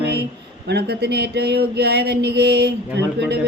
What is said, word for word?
വണക്കത്തിന് ഏറ്റവും യോഗ്യയായ കന്യകേ, ഞങ്ങൾക്ക്